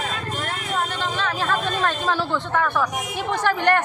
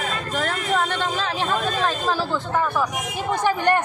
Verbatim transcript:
জয়ন্ত আনে তাৰমানে আমি সাতজনী মাইকী মানুহ গৈছোঁ তাৰ ওচৰত সি পইচা বিলাই